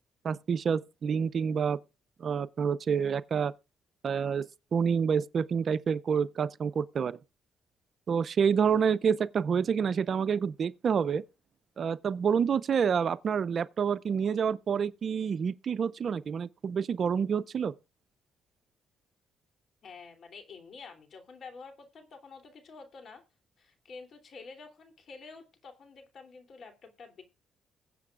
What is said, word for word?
Suspicious linking বা আহ, আপনার হচ্ছে একটা স্পুনিং বা স্পেফিং টাইপের কাজ কাম করতে পারে। তো সেই ধরনের কেস একটা হয়েছে কিনা সেটা আমাকে একটু দেখতে হবে। আহ, তা বলুন তো হচ্ছে আহ, আপনার ল্যাপটপ আর কি নিয়ে যাওয়ার পরে কি হিট টিট হচ্ছিল নাকি, মানে খুব বেশি গরম কি হচ্ছিল? হ্যাঁ, মানে এমনি আমি যখন ব্যবহার করতাম তখন অত কিছু হতো না, কিন্তু ছেলে যখন খেলে উঠতো তখন দেখতাম কিন্তু ল্যাপটপটা